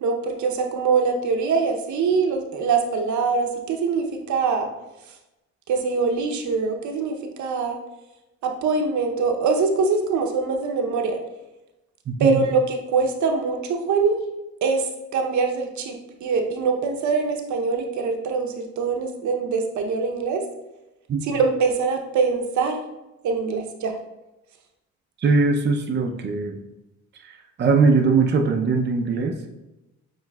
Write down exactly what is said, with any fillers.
¿no? Porque, o sea, como la teoría y así, los, las palabras, ¿y qué significa, qué sé yo, leisure, o qué significa appointment, o, o esas cosas como son más de memoria. Pero lo que cuesta mucho, Juani, es cambiarse el chip y, de, y no pensar en español y querer traducir todo en, de, de español a inglés, sino empezar a pensar en inglés ya. Sí, eso es lo que a mí me ayudó mucho aprendiendo inglés.